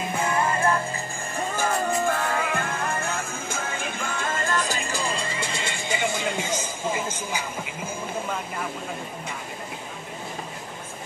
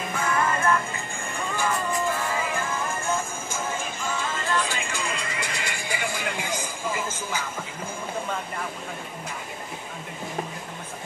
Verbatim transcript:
Teka mo lang, miss. Huwag ka na sumama. Hindi mo magdamag na ako na